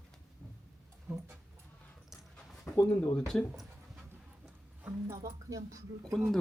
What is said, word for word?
어? 꽂는데 어딨지? 없나봐. 그냥 불을 꽂는데